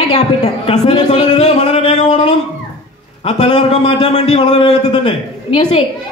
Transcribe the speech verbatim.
കസേര തുടരുത്, വളരെ വേഗം ഓടണം. ആ തലകറക്കം മാറ്റാൻ വേണ്ടി വളരെ വേഗത്തിൽ തന്നെ മ്യൂസിക്.